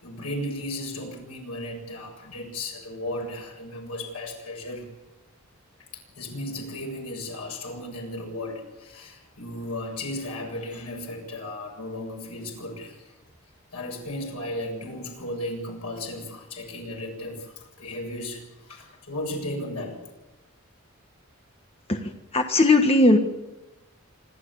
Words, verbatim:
Your brain releases dopamine when it uh, predicts reward, remembers past pleasure. This means the craving is uh, stronger than the reward. You uh, chase the habit even if it uh, no longer feels good. That explains why like doom scrolling, compulsive checking, addictive behaviors. So what's your take on that? Absolutely, you